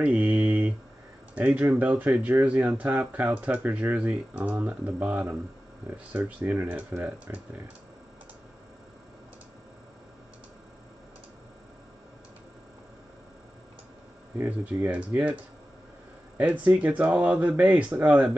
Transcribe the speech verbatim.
Adrian Beltre jersey on top, Kyle Tucker jersey on the bottom. I've searched the internet for that right there. Here's what you guys get. Ed Seek gets all of the base. Look at all that